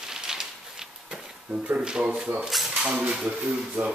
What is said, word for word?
and pretty close to hundreds of tubes of